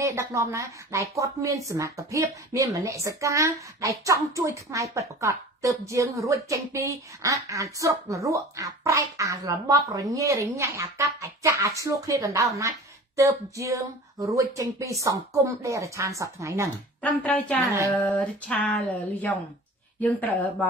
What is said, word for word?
đặc nôm ná đại cốt miên sửa mặt tập hiệp miên mà nệ sơ cá đại trong chui mai bật bật tập dương ruột chanh pi à à sốc mà ruột à prai à là bóp rồi nhẹ rồi nhảy à cắt à chả à sluộc hết đằng đau này tập dương ruột chanh pi sòng cung đây là chan sập ngày nằng trăm trai cha cha là ly dòng dương trợ